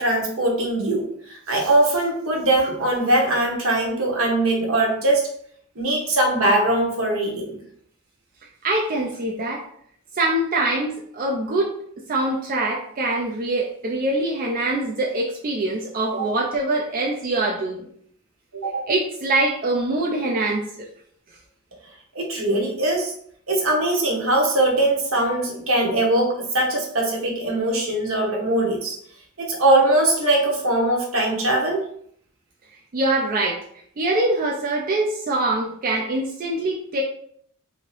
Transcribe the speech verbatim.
transporting you. I often put them on when I am trying to unwind or just need some background for reading. I can see that. Sometimes a good soundtrack can rea- really enhance the experience of whatever else you are doing. It's like a mood enhancer. It really is. It's amazing how certain sounds can evoke such a specific emotions or memories. It's almost like a form of time travel. You are right. Hearing a certain song can instantly take